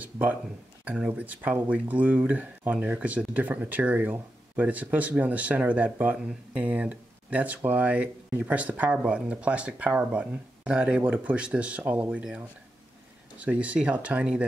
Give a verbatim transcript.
this button. I don't know if it's probably glued on there because it's a different material, but it's supposed to be on the center of that button, and that's why when you press the power button, the plastic power button, not able to push this all the way down. So you see how tiny that